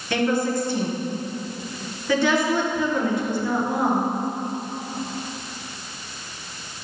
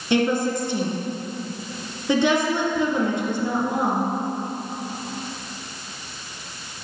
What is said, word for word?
April sixteenth. The desolate pilgrimage was not long.